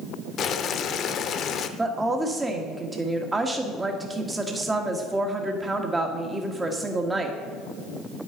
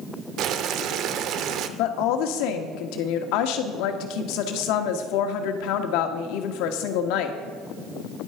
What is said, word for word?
But all the same, he continued, I shouldn't like to keep such a sum as four hundred pound about me even for a single night.